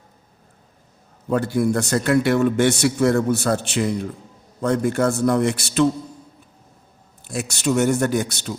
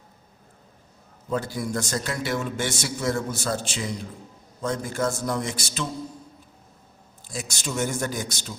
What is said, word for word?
But in the second table, basic variables are changed. Why? Because now x two, x two, where is that x two?